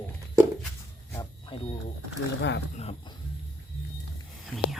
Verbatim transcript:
ครับให้ดูดูสภาพนะครับนี่ครับ